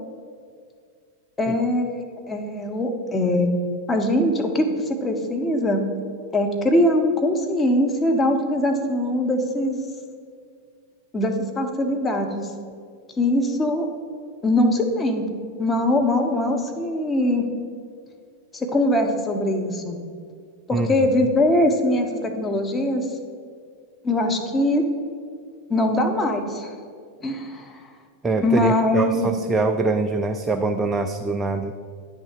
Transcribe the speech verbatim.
É, é, o- é, a gente, o que se precisa é criar uma consciência da utilização desses, dessas facilidades, que isso não se tem, mal, mal, mal se, se conversa sobre isso. Porque Uhum. viver sem essas tecnologias, eu acho que não dá mais. É, teria um caos Mas social grande, né? Se abandonasse do nada.